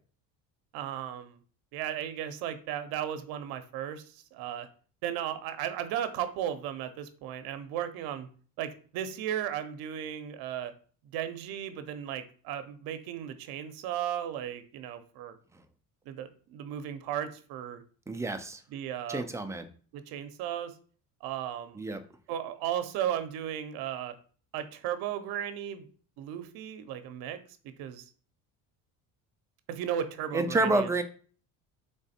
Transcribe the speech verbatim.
Um, yeah, I guess, like, that that was one of my firsts, uh, then, uh, I I I've done a couple of them at this point, and I'm working on like, this year, I'm doing, uh, Denji, but then, like, I'm making the chainsaw, like, you know, for the the the moving parts for Yes. the, um, Chainsaw Man. the chainsaws. Um, Yep. a also, I'm doing, uh, a Turbo Granny Luffy, like, a mix, because if you know what Turbo In Granny Turbo is. Gran